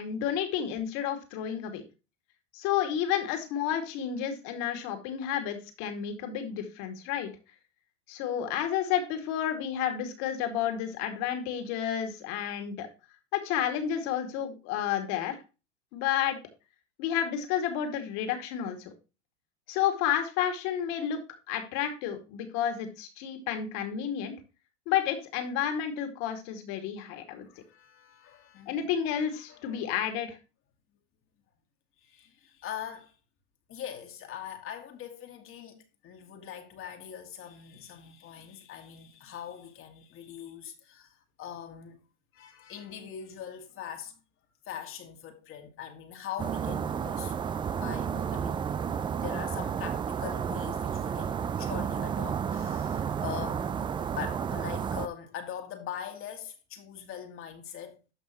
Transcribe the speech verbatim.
and donating instead of throwing away. So, even a small changes in our shopping habits can make a big difference, right? So, as I said before, we have discussed about this advantages and a challenges also uh, there, but we have discussed about the reduction also. So, fast fashion may look attractive because it's cheap and convenient, but its environmental cost is very high, I would say. Anything else to be added? Uh, yes, I, I would definitely would like to add here some some points. I mean, how we can reduce um, individual fast fashion footprint. I mean, how we can do this by. I mean, there are some practical ways which we can surely adopt. Um, uh, like um, adopt the buy less, choose well mindset.